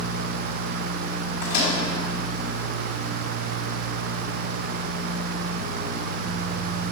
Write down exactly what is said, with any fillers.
(no speech)